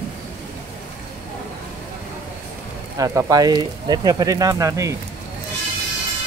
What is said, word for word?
อ่าต่อไปเลดเทลแพลทินัมนะนี่